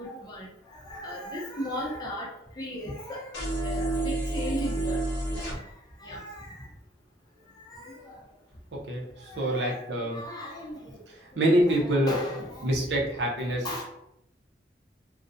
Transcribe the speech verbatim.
world. Uh, this small thought creates a big change in your life. Yeah. Okay, so like um, many people mistake happiness